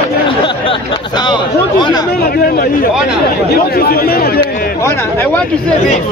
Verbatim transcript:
Sawa. Ona. Ona. I want to say this.